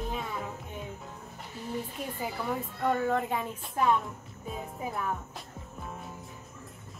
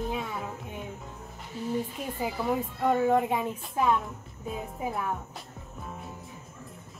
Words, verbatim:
eh, mis quince, cómo lo organizaron de este lado.